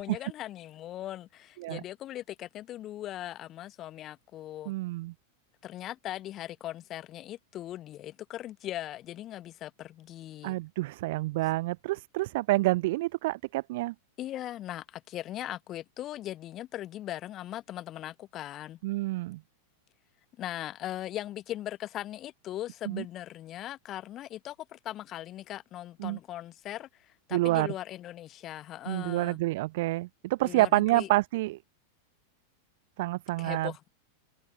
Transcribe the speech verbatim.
Maunya kan honeymoon, Iya. jadi aku beli tiketnya tuh dua sama suami aku. Mmm. Ternyata di hari konsernya itu, dia itu kerja, jadi nggak bisa pergi. Aduh sayang banget, terus terus siapa yang gantiin itu Kak, tiketnya? Iya, nah akhirnya aku itu jadinya pergi bareng sama teman-teman aku kan. Mmm. Nah, eee, yang bikin berkesannya itu Mhm. sebenarnya karena itu aku pertama kali nih Kak, Mmm. nonton konser Di tapi di luar? luar Indonesia Mmm, di luar heeh. negeri, oke. Itu Di luar persiapannya negeri. pasti sangat-sangat Heboh.